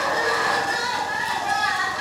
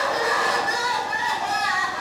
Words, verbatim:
(no speech)